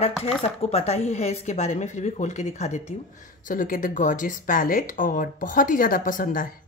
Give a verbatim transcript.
Product है, सबको पता ही है इसके बारे में, फिर भी खोल के दिखा देती हूँ। So look at the gorgeous palette, और बहुत ही ज़्यादा पसंद आए।